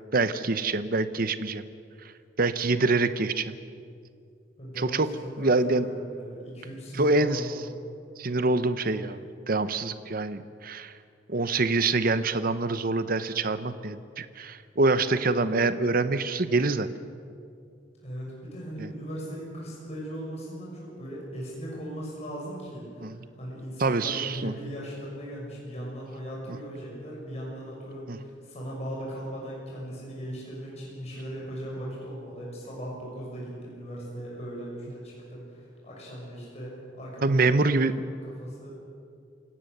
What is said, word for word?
Belki geçeceğim, belki geçmeyeceğim. Belki yedirerek geçeceğim. Çok çok yani, yani çok en sinir olduğum şey ya. Devamsızlık yani. on sekiz yaşına gelmiş adamları zorla derse çağırmak ne? O yaştaki adam eğer öğrenmek istiyorsa gelir zaten. Evet, bir de hani Yani, üniversitenin kısıtlayıcı olmasından çok böyle esnek olması lazım ki hı. hani Tabii. insanlar böyle Hı, belli yaşlarına gelmiş, bir yandan hayatı hı, görecekler, bir yandan atıyorum hı. sana bağlı kalmadan kendisini geliştirmek için bir şeyler yapacağı vakit olmalı. Hep sabah dokuzda gittin üniversiteye, öğlen üçte çıktın. Akşam da işte Tabii memur arkadaşlarınla gibi takılma kafası.